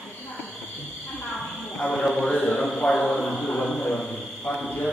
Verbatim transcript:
ai bây giờ ngồi đây để nó quay tư vấn về phát trực tiếp.